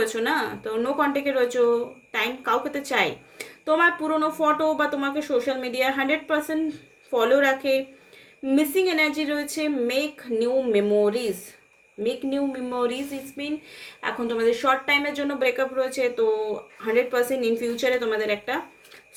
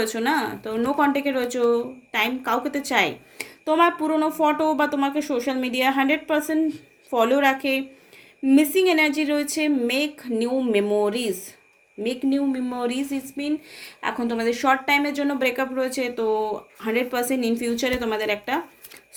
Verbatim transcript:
রয়েছো না, তো নো কন্ট্যাক্টে রয়েছো, টাইম কাউকে তো চাই। তোমার পুরনো ফটো বা তোমাকে social media hundred percent follow রাখে। মিসিং এনার্জি রয়েছে, make new memories, make new memories is mean এখন তোমাদের শর্ট টাইমের জন্য ব্রেকআপ রয়েছে, তো হান্ড্রেড পার্সেন্ট ইন ফিউচারে তোমাদের একটা